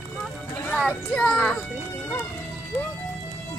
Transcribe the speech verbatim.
Raja.